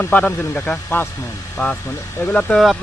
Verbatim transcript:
পাঠান ছিলেন কাকা? পাঁচ মন। পাঁচ মন। এগুলা তো